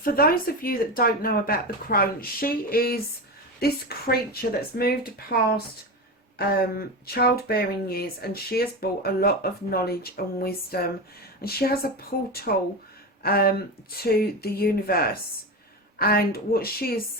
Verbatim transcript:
For those of you that don't know about the crone, she is this creature that's moved past um, childbearing years, and she has brought a lot of knowledge and wisdom, and she has a portal um, to the universe. And what she is